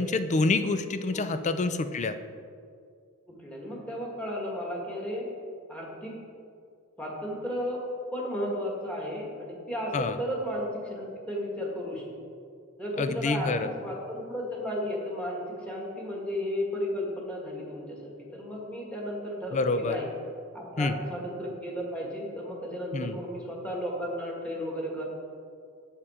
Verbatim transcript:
तुमच्या दोन्ही गोष्टी तुमच्या हातातून सुटल्या. कुठल्या आणि मग तेव्हा कळालं मला, की अरे आर्थिक स्वातंत्र्य पण महत्वाचं आहे आणि ते असेल हां, तरच मानसिक शांतीचा विचार करू शकतो. जर तुमच्याकडे अगदी खरं. आर्थिक स्वातंत्र्यच नाहीये, तर मानसिक शांती म्हणजे हे परिकल्पना झाली तुमच्यासाठी. तर मग मी त्यानंतर ठरवलं, की बरोबर. नाही आपलं हं, आर्थिक स्वातंत्र्य केलं पाहिजे. तर मग त्याच्यानंतर हं. मग मी स्वतः लोकांना ट्रेन वगैरे करतो.